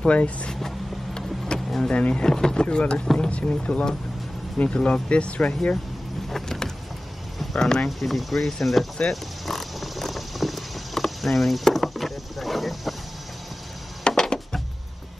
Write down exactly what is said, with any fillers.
place. And then you have two other things you need to lock. You need to lock this right here, about ninety degrees, and that's it. Then we need to lock this right here.